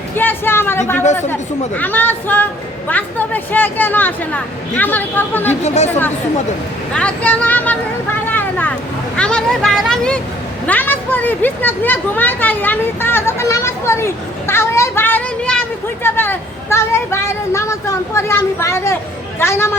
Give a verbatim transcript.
কে সে আমারে ভালোবাসে আমার বাস্তবে সে কেন আসে না আমার কল্পনা আর কেন আমার এই ভাইরা না আমার এই ভাইরা আমি নামাজ পড়ি বিছনাত নিয়ে ঘুমাই যাই আমি তাও যখন নামাজ পড়ি তাও এই বাইরে নিয়ে আমি খুঁজে বেড়াই তাও এই বাইরে নামাজ পড়ি আমি বাইরে যাই না।